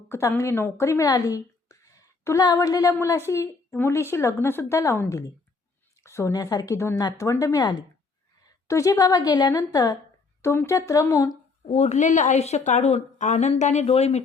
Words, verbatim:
चांगली नोकरी मिळाली, तुला आवडलेल्या मुलाशी मुलीशी लग्नसुद्धा लावून दिले, सोन्यासारखी दोन नातवंड मिळाली. तुझे बाबा गेल्यानंतर तुमच्यात रमून उरलेलं आयुष्य काढून आनंदाने डोळे मिट